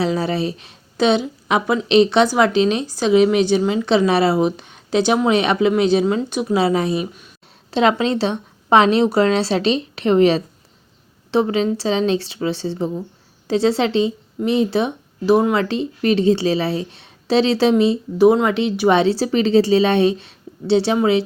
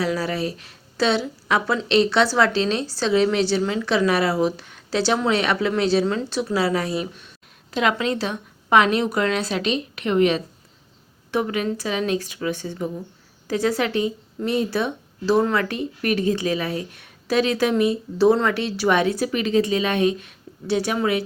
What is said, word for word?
घालणार आहे. तर आपण एकाच वाटीने सगळे मेजरमेंट करणार आहोत, त्याच्यामुळे आपलं मेजरमेंट चुकणार नाही. तर आपण इथं पाणी उकळण्यासाठी ठेवूयात. तोपर्यंत चला नेक्स्ट प्रोसेस बघू. त्याच्यासाठी मी इथं दोन वाटी पीठ घेतलेलं आहे. तर इथं मी दोन वाटी ज्वारीचं पीठ घेतलेलं आहे, ज्याच्यामुळे